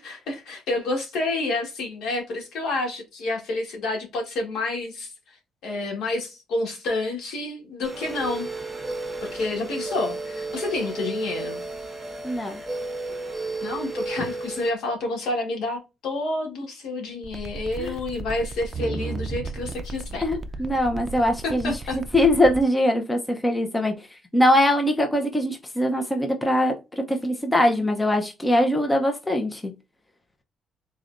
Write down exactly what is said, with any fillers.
Eu gostei, assim, né? Por isso que eu acho que a felicidade pode ser mais, é, mais constante do que não. Porque já pensou? Você tem muito dinheiro? Não. Não, porque ai, porque senão eu ia falar pra você, olha, me dá todo o seu dinheiro e vai ser feliz do jeito que você quiser. Não, mas eu acho que a gente precisa do dinheiro para ser feliz também. Não é a única coisa que a gente precisa na nossa vida para para ter felicidade, mas eu acho que ajuda bastante.